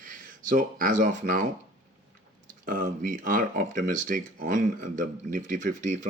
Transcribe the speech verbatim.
So as of now, uh, we are optimistic on the Nifty fifty from